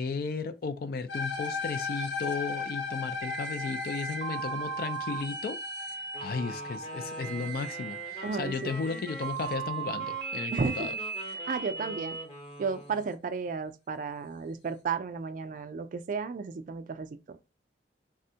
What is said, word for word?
leer o comerte un postrecito y tomarte el cafecito y ese momento como tranquilito, ay, es que es, es, es lo máximo. O sea, Ay, yo te sí. juro que yo tomo café hasta jugando en el computador. Ah, yo también. Yo para hacer tareas, para despertarme en la mañana, lo que sea, necesito mi cafecito.